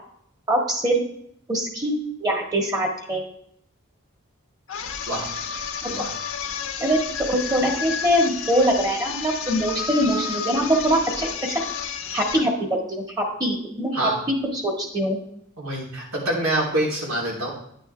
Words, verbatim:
अब सिर्फ उसकी यादें साथ है। अरे तो थोड़ा सा इससे वो लग रहा है ना, मतलब इमोशनल इमोशनल हो गया ना, तो थोड़ा अच्छा ऐसा हैप्पी हैप्पी लगती हूँ, हैप्पी मैं हाँ हैप्पी कुछ सोचती हूँ। तो भाई तब तक मैं आपको एक सुना देता हूँ।